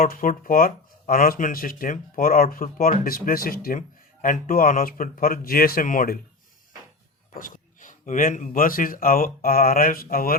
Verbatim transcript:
output for announcement system, four output for display system, and two announcement for G S M module. When bus is our, arrives our